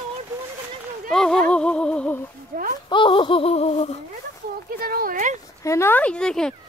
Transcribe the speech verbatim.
ओहो है ना, ये देखें